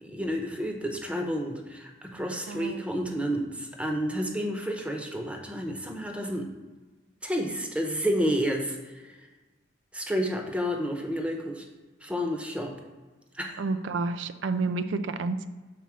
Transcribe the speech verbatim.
you know, the food that's travelled across three Mm. continents and has been refrigerated all that time, it somehow doesn't taste as zingy as straight out the garden or from your local farmer's shop. Oh gosh, I mean, we could get into